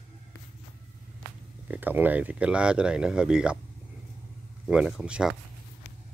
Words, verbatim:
Cái cọng này thì cái lá chỗ này nó hơi bị gập, nhưng mà nó không sao.